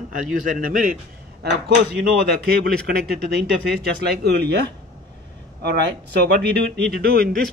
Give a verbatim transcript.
I'll use that in a minute. And of course, you know the cable is connected to the interface just like earlier. Alright, so what we do need to do in this